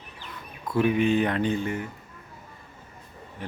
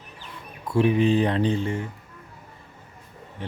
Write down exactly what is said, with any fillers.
குருவி, அணில்